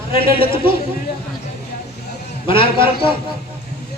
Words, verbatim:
Benar Pak